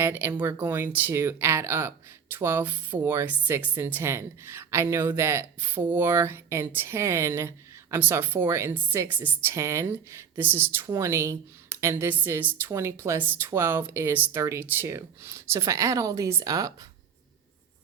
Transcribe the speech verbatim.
and we're going to add up twelve, four, six, and ten. I know that four and ten, I'm sorry, four and six is ten. This is twenty, and this is twenty plus twelve is thirty-two. So if I add all these up,